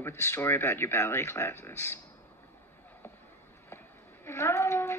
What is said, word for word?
with the story about your ballet classes. No.